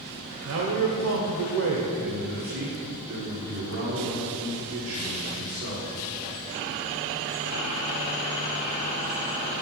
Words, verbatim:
However far away in the feet, there will be a rather communication inside.